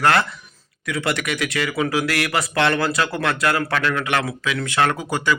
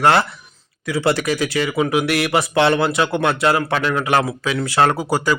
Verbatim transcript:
తిరుపతికి అయితే చేరుకుంటుంది. ఈ బస్ పాల్వంచకు మధ్యాహ్నం పన్నెండు గంటల ముప్పై నిమిషాలకు కొత్త